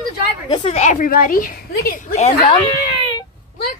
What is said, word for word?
The driver. This is everybody. Look at, look and, at um, look.